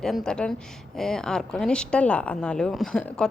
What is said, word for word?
എന്താ ആർക്കും അങ്ങനെ ഇഷ്ടമല്ല, എന്നാലും